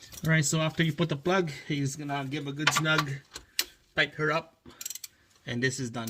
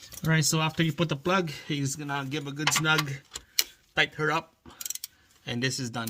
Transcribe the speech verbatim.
Alright, so after you put the plug, he's gonna give a good snug, tighten her up, and this is done.